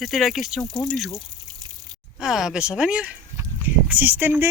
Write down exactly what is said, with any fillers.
C'était la question con du jour. Ah ben ça va mieux. Système D.